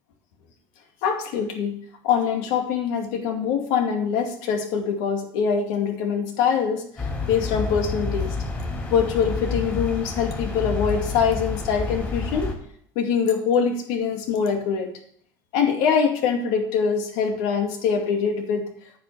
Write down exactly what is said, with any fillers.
Absolutely. Online shopping has become more fun and less stressful because A I can recommend styles based on personal taste. Virtual fitting rooms help people avoid size and style confusion, making the whole experience more accurate. And A I trend predictors help brands stay updated with